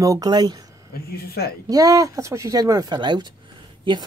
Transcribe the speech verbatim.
Ugly. What did you say? Yeah, that's what she said when I fell out. You